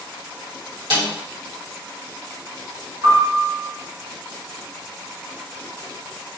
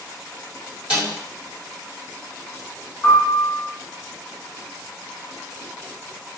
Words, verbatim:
(no speech)